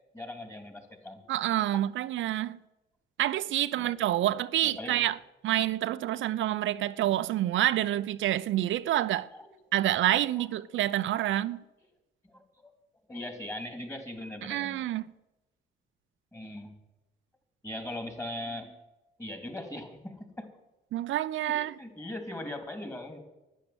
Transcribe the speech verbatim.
Jarang ada yang main basket kan? Heeh, makanya. Ada sih temen cowok, tapi Ya paling kayak main terus-terusan sama mereka cowok semua dan lebih cewek sendiri tuh agak agak lain di ke- kelihatan orang. iya sih aneh juga sih bener-bener. Hmm, Hmm. Ya kalau misalnya iya juga sih. makanya. Iya sih mau diapain juga.